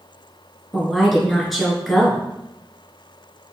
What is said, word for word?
Well, why did not Job go?